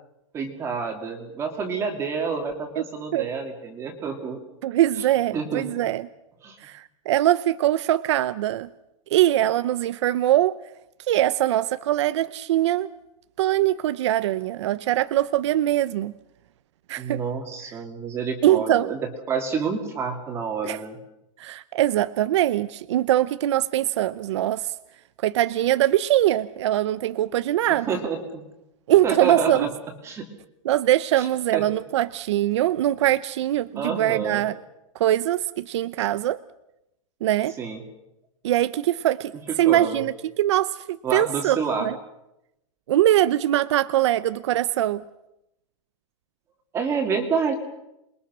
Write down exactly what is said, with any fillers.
Coitada. Igual a família dela, vai estar pensando nela, entendeu? Pois é, pois é. Ela ficou chocada e ela nos informou que essa nossa colega tinha pânico de aranha, ela tinha aracnofobia mesmo. Nossa, misericórdia. Então, Deve ter quase tido um infarto na hora, né? exatamente. Então, o que que nós pensamos? Nós, coitadinha da bichinha, ela não tem culpa de nada. Então, nós fomos, nós deixamos ela no potinho, num quartinho de Aham, guardar coisas que tinha em casa, né? sim. E aí, o que que foi? Que, você imagina, o Ficou que que nós fi- lá no pensamos, né? celular. O medo de matar a colega do coração. É verdade.